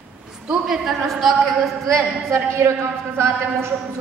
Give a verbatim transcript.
Ступлять та жорстокий листвин, цар Ірод вам сказати мушу.